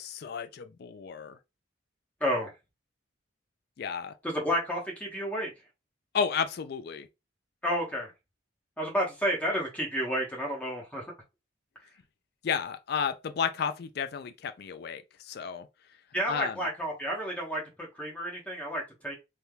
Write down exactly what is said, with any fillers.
such a bore. Oh. Yeah. Does the black coffee keep you awake? Oh, absolutely. Oh, okay. I was about to say, if that doesn't keep you awake, then I don't know. Yeah, uh, the black coffee definitely kept me awake, so, Yeah, I like um black coffee. I really don't like to put cream or anything. I like to take